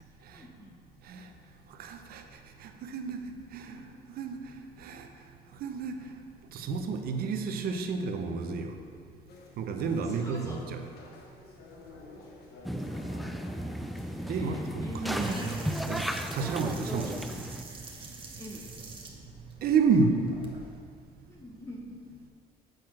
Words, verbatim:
そもそもイギリス出身ってのがもうむずいよ。なんか全部アメリカとなっちゃう。で、待って、頭文字そう。エム